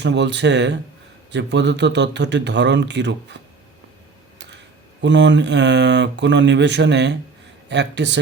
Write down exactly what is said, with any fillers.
প্রশ্ন বলছে যে প্রদত্ত তথ্যটির ধরন কীরূপ। কোনো কোনো নিবেশনে একটি